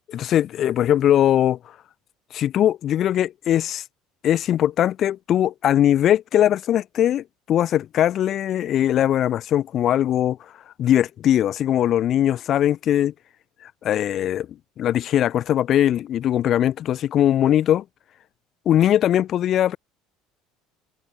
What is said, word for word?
Entonces, eh, por ejemplo, si tú, yo creo que es, es importante tú, al nivel que la persona esté, tú acercarle eh, la programación como algo divertido, así como los niños saben que eh, la tijera corta papel y tú con pegamento, tú así como un monito. Un niño también podría